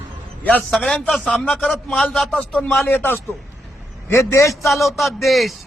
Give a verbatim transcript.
या सगळ्यांचा सामना करत माल जात असतो, माल येत असतो. हे देश चालवतात, देश.